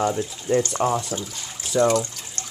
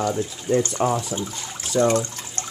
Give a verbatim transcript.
Uh, it's awesome. So